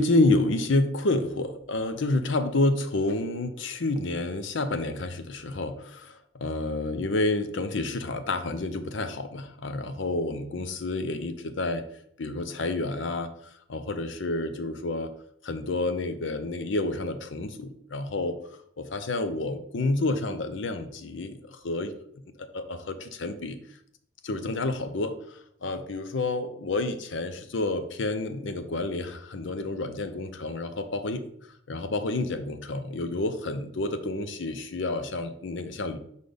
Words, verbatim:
最近有一些困惑，呃，就是差不多从去年下半年开始的时候，呃，因为整体市场的大环境就不太好嘛，啊，然后我们公司也一直在，比如说裁员啊，啊，或者是就是说很多那个那个业务上的重组，然后我发现我工作上的量级和呃呃和之前比，就是增加了好多。啊，比如说我以前是做偏那个管理很多那种软件工程，然后包括硬然后包括硬件工程，有有很多的东西需要像那个像